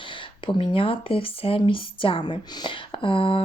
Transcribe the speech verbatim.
поміняти все місцями.